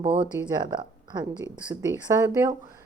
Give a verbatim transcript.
ਬਹੁਤ ਹੀ ਜ਼ਿਆਦਾ। ਹਾਂਜੀ, ਤੁਸੀਂ ਦੇਖ ਸਕਦੇ ਹੋ